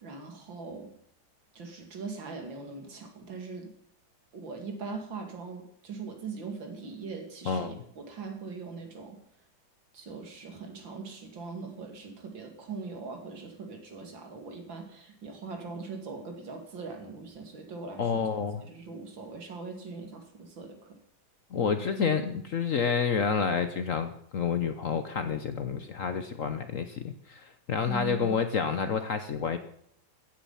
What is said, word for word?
然后就是遮瑕也没有那么强，但是我一般化妆就是我自己用粉底液，其实也嗯不太会用那种就是很长持妆的，或者是特别控油啊，或者是特别遮瑕的。我一般也化妆都是走个比较自然的路线，所以对我来说就其哦，实是无所谓，稍微均匀一下肤色就可以。我之前之前原来经常跟我女朋友看那些东西，她就喜欢买那些，然后她就跟我嗯讲，她说她喜欢